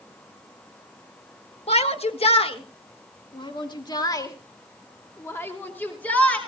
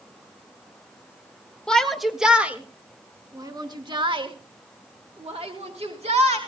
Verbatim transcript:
Why won't you die? Why won't you die? Why won't you die?